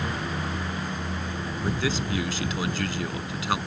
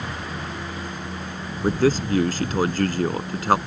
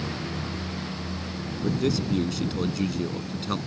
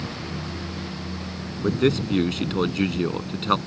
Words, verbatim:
With this view, she told Jujio to tell